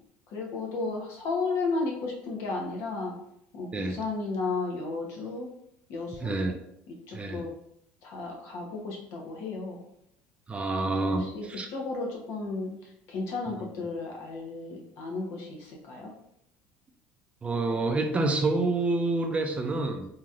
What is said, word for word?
그리고 또 서울에만 있고 싶은 게 아니라 어 네. 부산이나 여주, 여수 네. 네. 이쪽도 다 가 보고 싶다고 해요. 아. 혹시 그쪽으로 쪼끔 괜찮은 곳들을 알 아는 곳이 있을까요? 어 일단 서울에서는